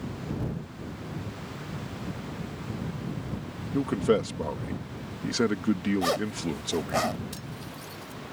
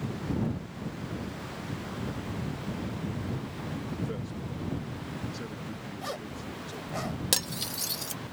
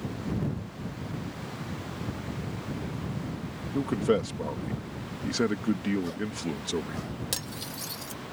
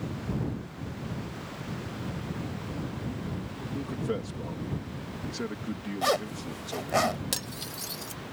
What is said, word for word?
He'll confess, Bobby. He's had a good deal of influence over you.